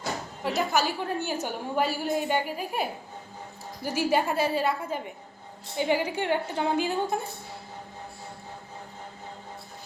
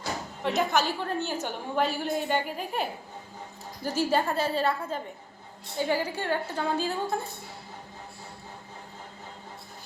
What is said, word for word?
ওইটা খালি করে নিয়ে চলো, মোবাইলগুলো এই ব্যাগে রেখে যদি দেখা যায় যে রাখা যাবে এই ব্যাগে রেখে একটা জমা দিয়ে দেবো ওখানে।